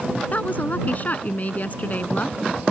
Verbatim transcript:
That was a lucky shot you made yesterday, Bluff.